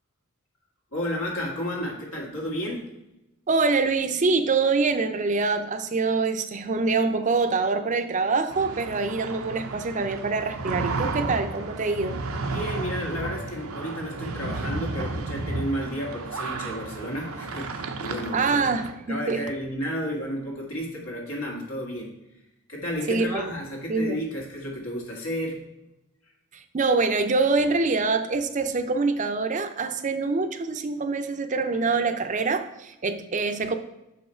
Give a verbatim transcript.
Hola Maca, ¿cómo andan? ¿Qué tal? ¿Todo bien? Hola Luis, sí, todo bien en realidad. Ha sido este, un día un poco agotador por el trabajo, pero ahí dándome un espacio también para respirar. ¿Y tú qué tal? ¿Cómo te ha ido? Bien, mira, la verdad es que ahorita no estoy trabajando, pero pucha, he tenido un mal día porque soy hincha de Barcelona. Y bueno, Messi Ah, acaba de quedar eliminado, igual un poco triste, pero aquí andamos, todo bien. ¿Qué tal? ¿En qué sí, me trabajas? ¿A qué te imagino. dedicas? ¿Qué es lo que te gusta hacer? No, bueno, yo en realidad este, soy comunicadora. Hace no mucho, hace cinco meses he terminado la carrera. Eh, eh, soy